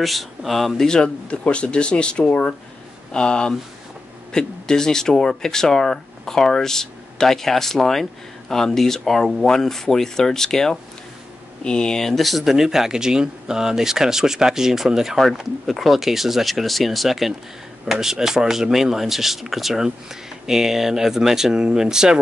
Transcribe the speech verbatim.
Um, these are, of course, the Disney Store, um, Disney Store, Pixar, Cars, die-cast line. Um, these are one forty-third scale, and this is the new packaging. Uh, they kind of switched packaging from the hard acrylic cases that you're going to see in a second, or as, as far as the main lines are concerned. And I've mentioned in several